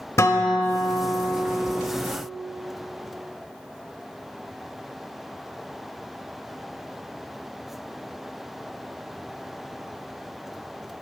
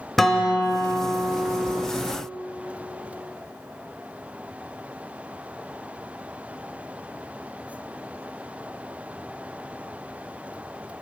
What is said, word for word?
(no speech)